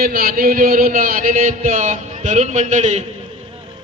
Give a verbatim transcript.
नाणिवलीवरून आलेले तरुण मंडळी